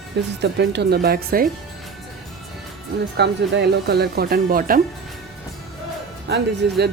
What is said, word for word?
This is the print on the back side. This comes with a yellow color cotton bottom, and this is the